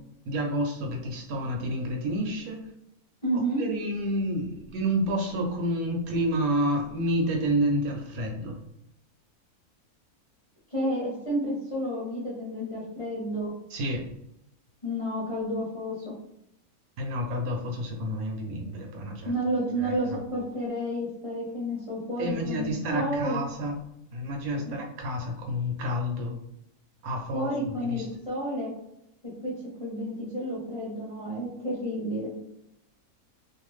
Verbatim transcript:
di agosto che ti stona, ti rincretinisce, o Mhm. per in, in un posto con un clima mite tendente al freddo. Che è sempre e solo mite tendente al freddo, Sì, no, caldo afoso. e no, caldo afoso secondo me è invivibile, poi una certa Non lo, non lo immaginare. sopporterei stare, che ne so, E fuori con immaginati il stare a sole, casa, immagina stare a casa con un caldo afoso fuori con di il st- sole e poi c'è quel venticello freddo, no? È terribile.